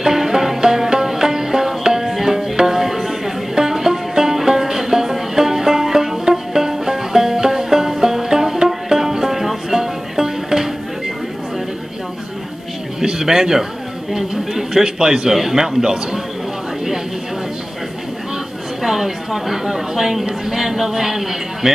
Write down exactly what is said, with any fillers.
This is a banjo. Trish plays a mountain dulcimer. Yeah, he's like, this fellow was talking about playing his mandolin.